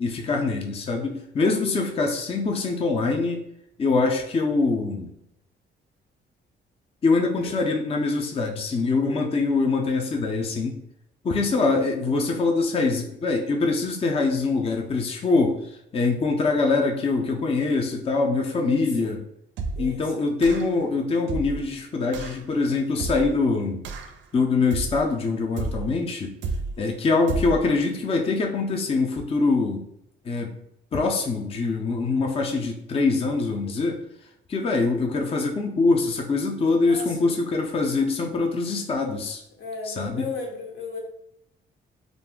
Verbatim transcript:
e ficar nele, sabe? Mesmo se eu ficasse cem por cento online, eu acho que eu... Eu ainda continuaria na mesma cidade, sim. Eu, eu mantenho, eu mantenho essa ideia, sim. Porque, sei lá, é, você falou das raízes. Véi, eu preciso ter raízes em um lugar. Eu preciso, tipo, é, encontrar a galera que eu, que eu conheço e tal, minha família. Então, eu tenho, eu tenho algum nível de dificuldade de, por exemplo, sair do, do, do meu estado, de onde eu moro atualmente, é, que é algo que eu acredito que vai ter que acontecer em um futuro é, próximo, de uma faixa de três anos, vamos dizer. Porque, velho, eu, eu quero fazer concurso, essa coisa toda, e os concursos que eu quero fazer eles são para outros estados, sabe?